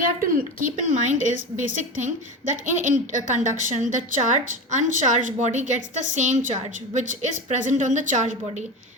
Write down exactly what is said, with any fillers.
we have to keep in mind is basic thing that in, in uh, conduction, the charged uncharged body gets the same charge which is present on the charged body.